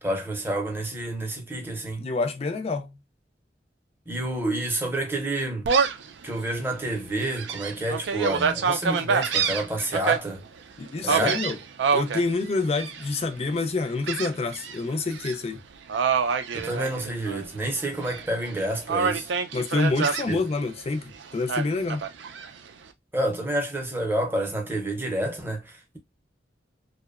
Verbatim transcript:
Então acho que vai ser algo nesse, nesse pique, E assim. eu acho bem legal. E, o, e sobre aquele Fort. que eu vejo na T V, como é que é? Okay, Tipo, yeah, well, a, that's how I'm Nossa, coming né? back. Tipo, aquela Okay. passeata. Isso Oh, okay. aí, meu. Oh, Eu okay. tenho muita curiosidade de saber, mas já, eu nunca fui atrás. Eu não sei o que é isso aí. Oh, I get Eu it. I também não get sei it. direito. Nem sei como é que pega o ingresso pra Alrighty, isso. thank you Mas for tem um the monte heads de up. famoso lá, meu, sempre. Então deve ser bem Alright, bye legal. bye. É, eu também acho que deve ser legal, aparece na T V direto, né?